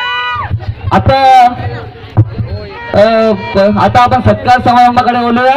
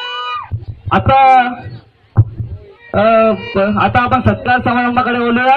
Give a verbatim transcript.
आता आता आपण सत्कार समारंभाकडे बोलूया।